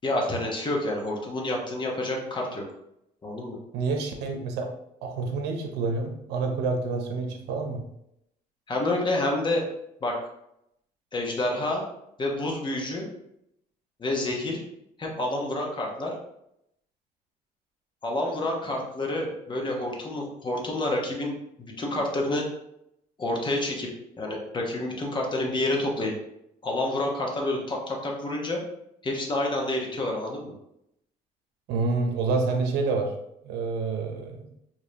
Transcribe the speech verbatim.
Ya, alternatifi yok yani. Hortumun yaptığını yapacak kart yok. Anladın mı? Niye şey mesela hortumu ne için kullanıyorsun? Ana kule aktivasyonu için falan mı? Hem öyle hem de bak, ejderha ve buz büyücü ve zehir hep alan vuran kartlar. Alan vuran kartları böyle hortum, hortumla rakibin bütün kartlarını ortaya çekip, yani rakibin bütün kartlarını bir yere toplayıp alan vuran kartlar böyle tak tak tak vurunca hepsini aynı anda eritiyorlar, anladın mı? Hmm, o zaman sende şey de var.